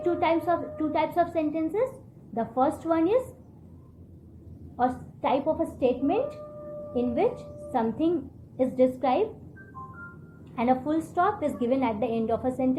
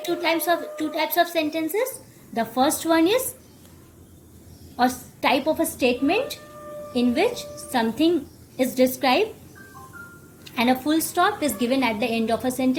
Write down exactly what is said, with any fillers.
two types of two types of sentences. The first one is a type of a statement in which something is described and a full stop is given at the end of a sentence.